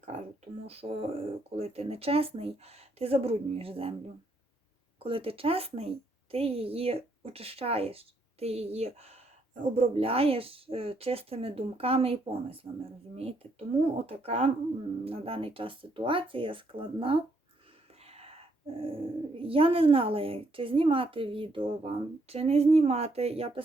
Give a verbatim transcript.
кажуть. Тому що, коли ти нечесний, ти забруднюєш землю. Коли ти чесний, ти її очищаєш, ти її обробляєш чистими думками і помислами, розумієте? Тому отака на даний час ситуація складна. Я не знала, як, чи знімати відео вам, чи не знімати. Я